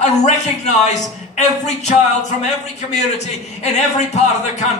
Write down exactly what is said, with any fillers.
and recognise every child from every community in every part of the country.